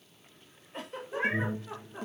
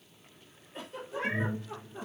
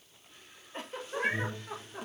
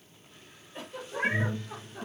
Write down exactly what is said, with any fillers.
(no speech)